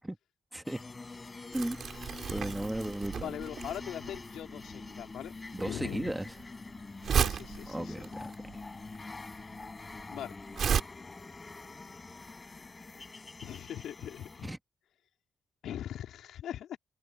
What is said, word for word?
Sí. Bueno, bueno, bueno. Vale, bueno, ahora te voy a hacer yo dos seguidas, ¿vale? ¿Dos seguidas? Sí, sí, sí. Ok, sí. ok, ok. Vale.